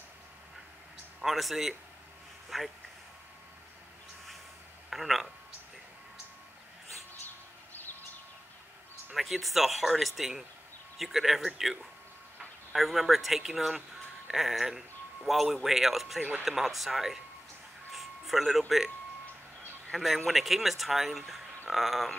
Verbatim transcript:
honestly, like, I don't know, like, it's the hardest thing you could ever do. I remember taking them, and while we wait, I was playing with them outside for a little bit, and then when it came as time, um,